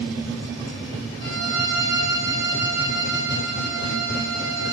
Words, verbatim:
(no speech)